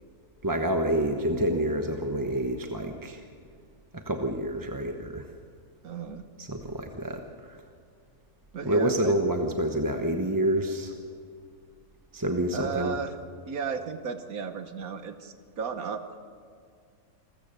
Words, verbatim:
like our age, in ten years I've only aged like a couple of years, right? Or uh, something like that. But well, yeah, what's the old life expectancy now? eighty years? seventy something? Uh, yeah, I think that's the average now. It's gone up.